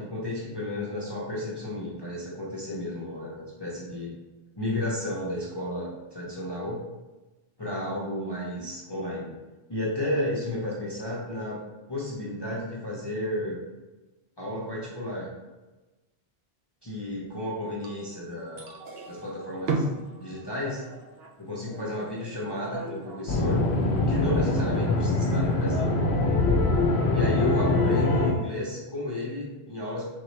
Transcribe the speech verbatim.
Contente que pelo menos não é só uma percepção minha, parece acontecer mesmo uma espécie de migração da escola tradicional para algo mais online. E até isso me faz pensar na possibilidade de fazer aula particular, que com a conveniência da, das plataformas digitais, eu consigo fazer uma videochamada com o professor, que não necessariamente precisa estar no Brasil, e aí eu aprendo inglês com ele em aulas